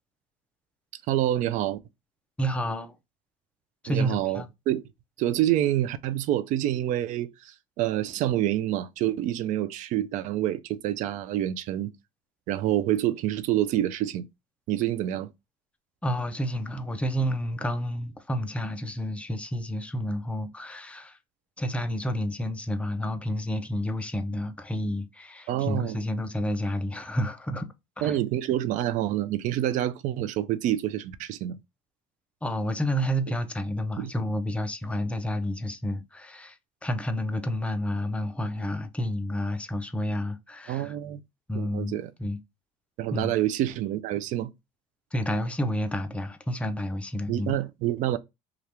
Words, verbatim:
Hello，你好，你好，最你好，近怎么样？最就最近还不错。最近因为呃项目原因嘛，就一直没有去单位，就在家远程，然后会做平时做做自己的事情。你最近怎么样？哦，最近啊，我最近刚放假，就是学期结束，然后在家里做点兼职吧，然后平时也挺悠闲的，可以挺多时哦，间都宅在家里。那你平时有什么爱好呢？你平时在家空的时候会自己做些什么事情呢？哦，我这个人还是比较宅的嘛，就我比较喜欢在家里就是看看那个动漫啊、漫画呀、电影啊、小说呀，哦，了嗯，解。对，然后打打嗯，游戏是什么的？你打游戏吗？对，打游戏我也打的呀，挺喜欢打游戏的。你呢？你一般你一般玩？